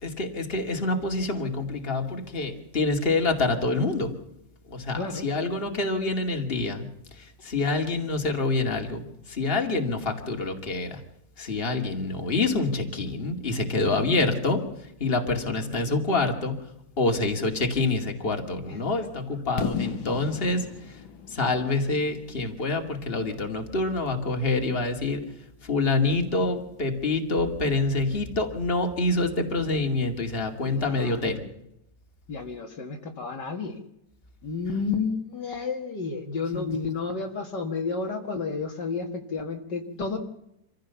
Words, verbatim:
Es que, es que es una posición muy complicada porque tienes que delatar a todo el mundo. O sea, si Claro. algo no quedó bien en el día, si alguien no cerró bien algo, si alguien no facturó lo que era, si alguien no hizo un check-in y se quedó abierto y la persona está en su cuarto, o se hizo check-in y ese cuarto no está ocupado, entonces sálvese quien pueda porque el auditor nocturno va a coger y va a decir, fulanito, Pepito, Perencejito no hizo este procedimiento y se da cuenta medio hotel. Y a mí no se me escapaba nadie. Nadie. Yo no, no había pasado media hora cuando ya yo sabía efectivamente todo